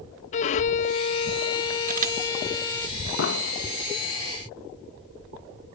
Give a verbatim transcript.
(no speech)